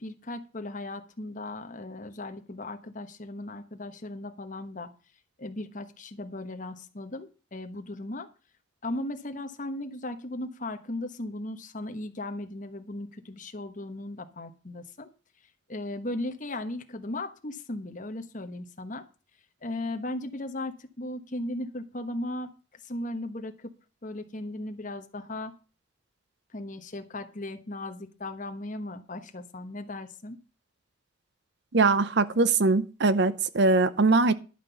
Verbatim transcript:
birkaç böyle hayatımda, eee, özellikle bir arkadaşlarımın arkadaşlarında falan da, eee, birkaç kişide böyle rastladım, eee, bu duruma. Ama mesela sen ne güzel ki bunun farkındasın. Bunun sana iyi gelmediğine ve bunun kötü bir şey olduğunun da farkındasın. Eee, böylelikle, yani, ilk adımı atmışsın bile, öyle söyleyeyim sana. Eee, bence biraz artık bu kendini hırpalama kısımlarını bırakıp, böyle, kendini biraz daha, hani, şefkatli, nazik davranmaya mı başlasan, ne dersin? Ya, haklısın, evet, eee, ama